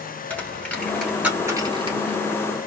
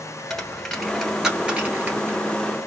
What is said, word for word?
(no speech)